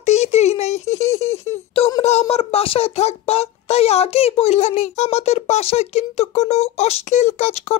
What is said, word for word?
দিতেই নাই। তোমরা আমার বাসায় থাকবা তাই আগেই বললানি, আমাদের বাসায় কিন্তু কোনো অশ্লীল কাজ করা